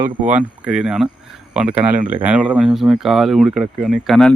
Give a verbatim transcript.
പോകാൻ കഴിയുന്നതാണ്. അതുകൊണ്ട് കനാലുണ്ടല്ലേ, കനാൽ വളരെ മനോഹരമായി കാല് മൂടി കിടക്കുകയാണ്. ഈ കനാൽ